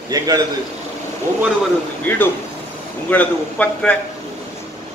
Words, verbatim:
எங்களது ஒவ்வொருவரது வீடும் உங்களது ஒப்பற்ற